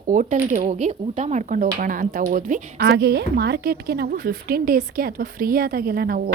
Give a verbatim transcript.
ಹೋಟೆಲ್ಗೆ ಹೋಗಿ ಊಟ ಮಾಡ್ಕೊಂಡು ಹೋಗೋಣ ಅಂತ ಹೋದ್ವಿ. ಹಾಗೆಯೇ ಮಾರ್ಕೆಟ್ಗೆ ನಾವು ಫಿಫ್ಟೀನ್ ಡೇಸ್ಗೆ ಅಥವಾ ಫ್ರೀ ಆದಾಗೆಲ್ಲ ನಾವು